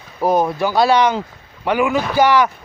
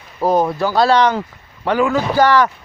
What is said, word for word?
Oh, diyan ka lang. Malunod ka.